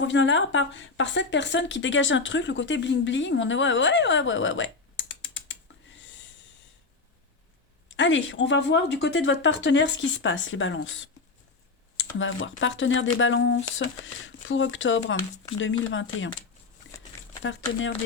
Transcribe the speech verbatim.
revient là par, par cette personne qui dégage un truc, le côté bling bling. On est ouais, ouais, ouais, ouais, ouais, ouais. Allez, on va voir du côté de votre partenaire ce qui se passe, les balances. On va voir partenaire des balances pour octobre deux mille vingt et un. Partenaire des